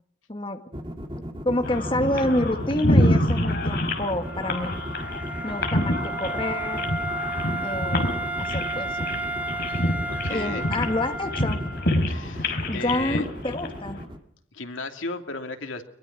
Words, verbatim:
Como como que salgo de mi rutina y ese es mi tiempo para mí. Me gusta más que correr, eh, hacer eso. Y, Ok. ah, ¿lo has hecho? ¿Ya te gusta? Gimnasio, pero mira que yo